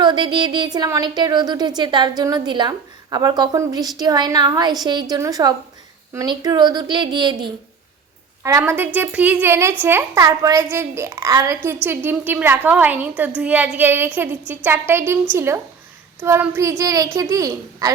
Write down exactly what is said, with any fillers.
রোদে দিয়ে দিয়েছিলাম, অনেকটাই রোদ উঠেছে তার জন্য দিলাম। আবার কখন বৃষ্টি হয় না হয় সেই জন্য সব মানে একটু রোদ উঠলেই দিয়ে দিই। আর আমাদের যে ফ্রিজ এনেছে তারপরে যে আর কিছু ডিম টিম রাখা হয়নি, তো ধুয়ে আজকে রেখে দিচ্ছি। চারটায় ডিম ছিল তো ভাবলাম ফ্রিজে রেখে দিই। আর